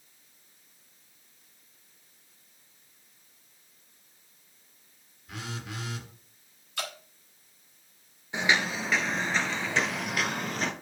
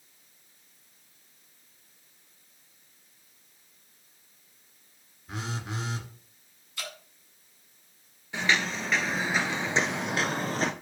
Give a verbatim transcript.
(no speech)